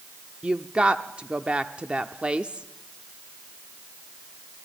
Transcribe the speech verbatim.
You've got to go back to that place.